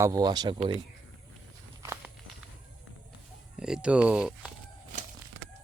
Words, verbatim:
পাবো আশা করি। এই তো